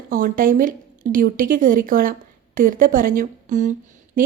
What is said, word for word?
On ടൈമിൽ ഡ്യൂട്ടിക്ക് കയറിക്കോളാം, തീർത്ത പറഞ്ഞു. നീ